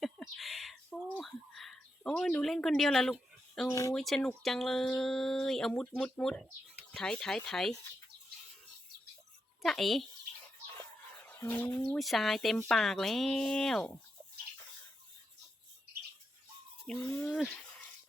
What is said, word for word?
โอ้โอ้หนูเล่นคนเดียวล่ะลูกโอ้ยสนุกจังเลยเอามุดมุดมุดไถไถไถจ้าเอ๋โอ้ยทรายเต็มปากแล้ว